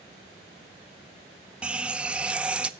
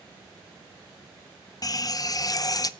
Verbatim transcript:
(no speech)